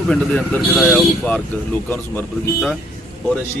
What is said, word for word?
ਪਿੰਡ ਦੇ ਅੰਦਰ ਜਿਹੜਾ ਆ ਉਹ ਪਾਰਕ ਲੋਕਾਂ ਨੂੰ ਸਮਰਪਿਤ ਕੀਤਾ ਔਰ